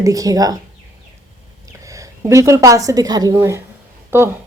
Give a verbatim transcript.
दिखेगा, बिल्कुल पास से दिखा रही हूँ मैं। तो